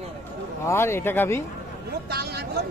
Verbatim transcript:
আর এটা গাভী